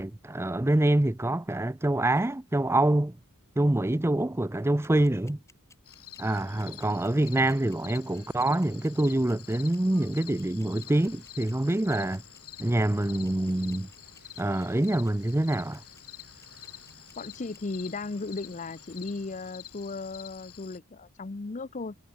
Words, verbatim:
Ờ, ở bên em thì có cả châu Á, châu Âu, châu Mỹ, châu Úc và cả châu Phi nữa. À, còn ở Việt Nam thì bọn em cũng có những cái tour du lịch đến những cái địa điểm nổi tiếng, thì không biết là nhà mình, ờ, ý nhà mình như thế nào ạ? Bọn chị thì đang dự định là chị đi ờ, tour du lịch ở trong nước thôi.